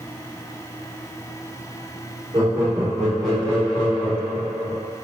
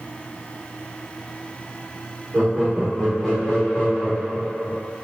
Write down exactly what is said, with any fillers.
(no speech)